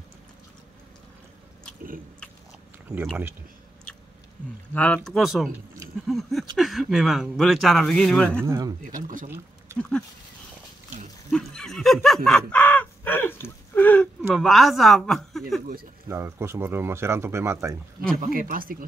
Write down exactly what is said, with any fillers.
Dia manis nih. Lalat kosong. Memang boleh cara begini, boleh. Iya kan kosong. Bapak asap. Iya bagus. Lalat kosong baru masih rantum pe mata ini. Bisa pakai plastik.